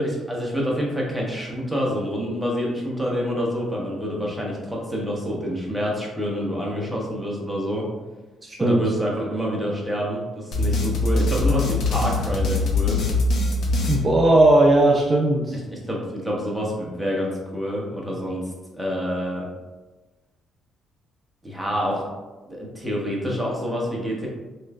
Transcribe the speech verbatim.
Ich also, ich würde auf jeden Fall keinen Shooter so 'n rundenbasierten Shooter nehmen oder so, weil man würde wahrscheinlich trotzdem noch so den Schmerz spüren, wenn du angeschossen wirst oder so. Und dann Stimmt. würdest du einfach immer wieder sterben. Das ist nicht so cool. Ich glaube, so was wie Far Cry wäre cool. Boah, ja, stimmt. Ich ich glaube ich glaube, so was w wäre ganz cool oder sonst, äh ja, auch, äh, theoretisch auch so was wie GT